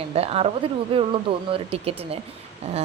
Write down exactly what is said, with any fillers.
ഉണ്ട്. അറുപത് രൂപയുള്ളൂ തോന്നുന്നു ഒരു ടിക്കറ്റിന്.